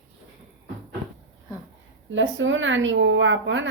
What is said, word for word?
लसूण आणि ओवा आपण